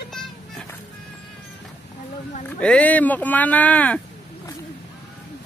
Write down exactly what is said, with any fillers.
Eh, mau kemana?